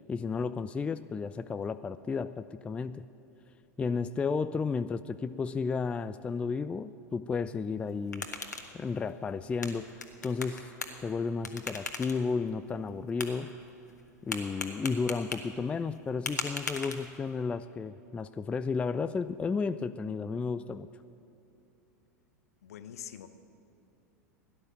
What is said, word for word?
y si no lo consigues, pues ya se acabó la partida prácticamente. Y en este otro, mientras tu equipo siga estando vivo, tú puedes seguir ahí reapareciendo. Entonces se vuelve más interactivo y no tan aburrido, y, y dura un poquito menos, pero sí son esas dos opciones las que, las que ofrece, y la verdad es, es muy entretenido, a mí me gusta mucho. Buenísimo.